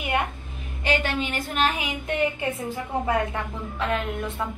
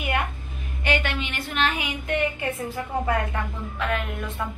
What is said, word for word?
Eh, también es un agente que se usa como para, el tampon, para los tampones.